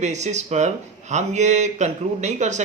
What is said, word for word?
basis पर हम ये कंक्लूड नहीं कर सकते